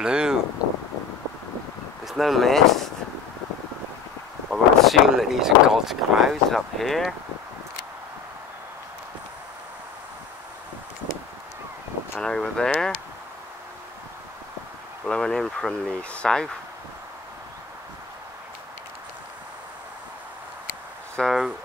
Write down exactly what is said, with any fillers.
blue. There's no mist. I would assume that these are God's clouds up here. And over there, blowing in from the south. So